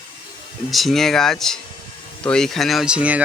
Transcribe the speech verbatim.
ঝিঙে গাছ, তো এইখানেও ঝিঙে গাছ।